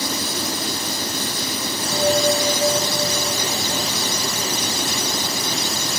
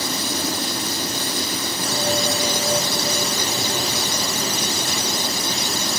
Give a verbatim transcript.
(no speech)